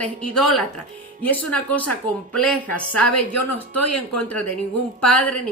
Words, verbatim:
idólatra. Y es una cosa compleja, ¿sabe? Yo no estoy en contra de ningún padre, ni